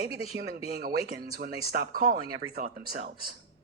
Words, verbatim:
Maybe the human being awakens when they stop calling every thought themselves.